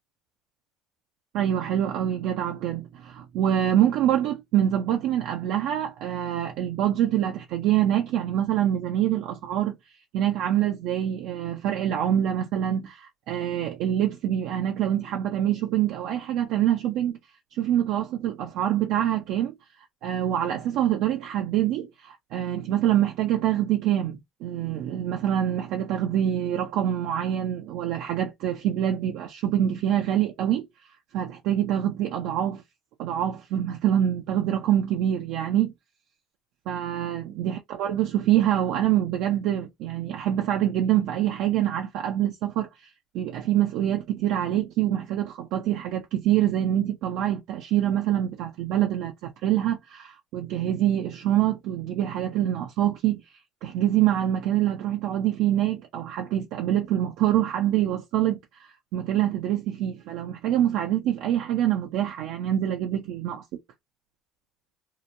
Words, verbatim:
أيوه حلو أوي، جدعة بجد. وممكن برضو من ضبطي من قبلها آه البادجت اللي هتحتاجيها هناك، يعني مثلا ميزانية الأسعار هناك عاملة ازاي، آه فرق العملة مثلا، آه اللبس بيبقى هناك لو انت حابة تعملي شوبينج أو أي حاجة هتعملها شوبينج، شوفي متوسط الأسعار بتاعها كام. آه وعلى أساسه هتقدري تحددي آه انت مثلا محتاجة تاخدي كام. مم، مثلا محتاجة تاخدي رقم معين، ولا الحاجات في بلاد بيبقى الشوبينج فيها غالي قوي، فهتحتاجي تاخدي أضعاف أضعاف مثلا تاخدي رقم كبير يعني. فدي حتة برضو شوفيها. وأنا بجد يعني أحب أساعدك جدا في أي حاجة. أنا عارفة قبل السفر بيبقى فيه مسؤوليات كتير عليكي، ومحتاجة تخططي لحاجات كتير، زي إن انتي تطلعي التأشيرة مثلا بتاعة البلد اللي هتسافري لها، وتجهزي الشنط، وتجيبي الحاجات اللي ناقصاكي، تحجزي مع المكان اللي هتروحي تقعدي فيه هناك، او حد يستقبلك في المطار وحد يوصلك المكان اللي هتدرسي فيه. فلو محتاجة مساعدتي في اي حاجة انا متاحة، يعني انزل اجيب لك اللي ناقصك.